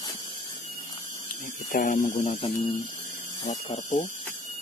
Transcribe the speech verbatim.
Ini kita menggunakan alat karpo.